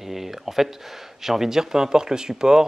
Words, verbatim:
Et en fait, j'ai envie de dire, peu importe le support,